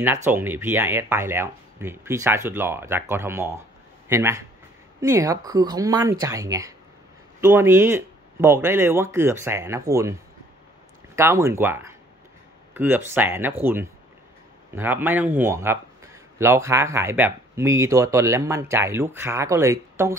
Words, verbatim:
นัดส่งนี่ พี อาร์ เอส ไปแล้วนี่พี่ชายสุดหล่อจากกทม.เห็นไหมนี่ครับคือเขามั่นใจไงตัวนี้บอกได้เลยว่าเกือบแสนนะคุณเก้าหมื่นกว่าเกือบแสนนะคุณนะครับไม่ต้องห่วงครับเราค้าขายแบบมีตัวตนและมั่นใจลูกค้าก็เลยต้อง